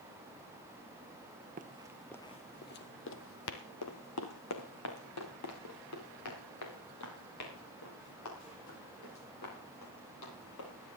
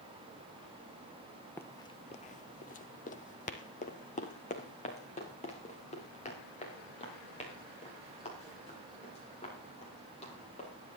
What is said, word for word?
(no speech)